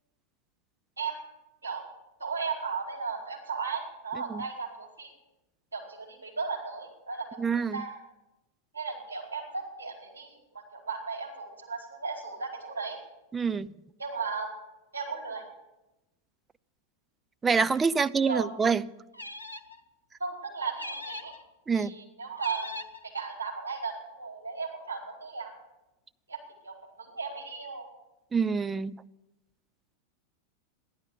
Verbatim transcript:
Em, kiểu, chỗ em ở bây giờ em trọ ấy, nó ở Ừm. ngay rạp chiếu phim, kiểu, chỉ cần đi mấy bước là tới, đó là rạp chiếu phim À. Ca. Nên là, kiểu, em rất tiện để đi, mà, kiểu, bạn bè em rủ chúng nó sẽ rủ ra cái chỗ đấy. Ừm. Nhưng mà em cũng lười. Vậy là không thích xem phim Kiểu rồi. không, tức là đi một mình ấy, Ừm. thì nếu mà kể cả rạp ở ngay gần đấy em cũng chả muốn đi lắm. Em chỉ, kiểu, hứng thì em mới đi thôi. Ừm.